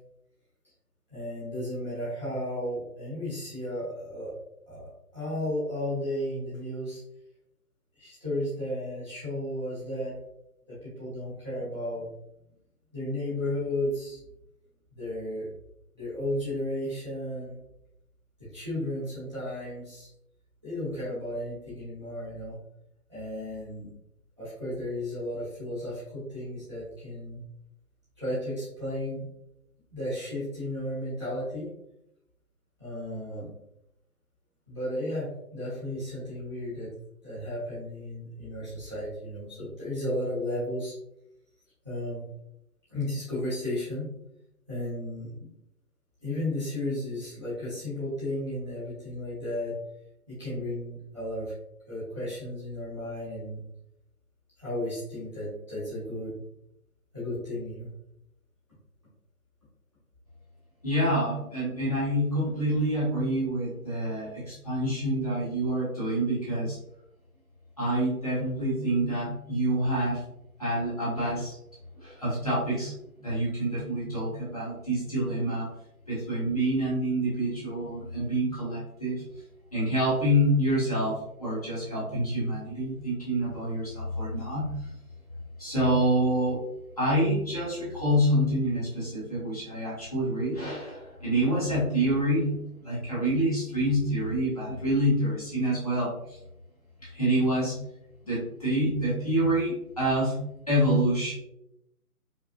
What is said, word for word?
And doesn't matter how, and we see uh, uh, uh, all all day in the news stories that show us that the people don't care about their neighborhoods, their their old generation, the children sometimes they don't care about anything anymore, you know. And of course, there is a lot of philosophical things that can try to explain that shift in our mentality. Uh, but uh, yeah, definitely something weird that that happened in in our society, you know. So there is a lot of levels um, in this conversation, and even the series is like a simple thing and everything like that. It can bring a lot of uh, questions in our mind, and I always think that that's a good a good thing, you know. Yeah, and, and I completely agree with the expansion that you are doing because I definitely think that you have an, a vast of topics that you can definitely talk about this dilemma between being an individual and being collective and helping yourself or just helping humanity, thinking about yourself or not. So I just recall something in a specific which I actually read, and it was a theory, like a really strange theory, but really interesting as well. And it was the the, the theory of evolution.